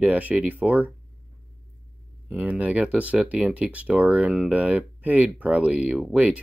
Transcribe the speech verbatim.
eighty-four. And I got this at the antique store, and I paid probably way too